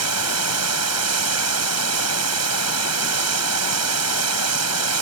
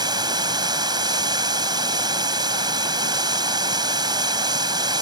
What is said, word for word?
(no speech)